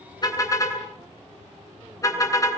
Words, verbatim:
(no speech)